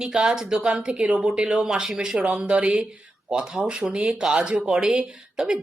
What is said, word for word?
কাজ, দোকান থেকে রোবট এলো মাসিমেশোর অন্দরে, কথাও শোনে, কাজও করে, তবে